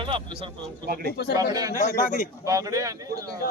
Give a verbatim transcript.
आपले सर बागडे बागडे आणि